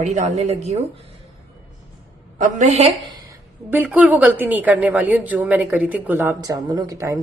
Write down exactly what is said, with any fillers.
गाड़ी डालने लगी हूँ। अब मैं बिल्कुल वो गलती नहीं करने वाली हूँ जो मैंने करी थी गुलाब जामुनों के टाइम।